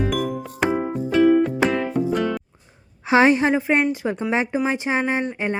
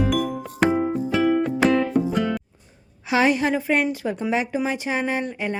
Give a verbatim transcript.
Hi hello friends, welcome back to my channel. ఎలా